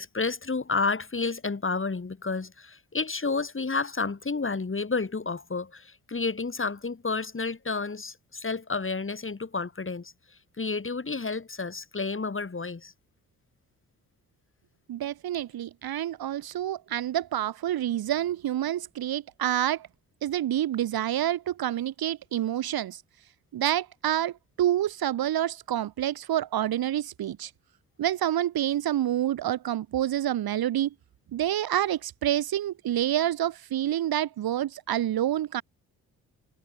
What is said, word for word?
expressed through art feels empowering because it shows we have something valuable to offer. Creating something personal turns self awareness into confidence. Creativity helps us claim our voice. Definitely. And also, another powerful reason humans create art is the deep desire to communicate emotions that are too subtle or complex for ordinary speech. When someone paints a mood or composes a melody, they are expressing layers of feeling that words alone